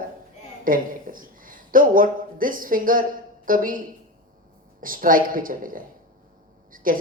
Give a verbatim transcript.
Ten fingers. तो what this finger कभी strike पे चले जाए,